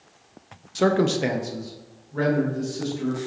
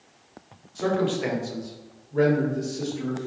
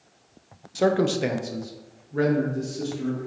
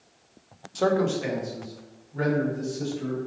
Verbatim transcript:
Circumstances rendered the sister